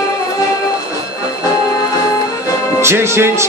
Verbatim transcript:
dziesięć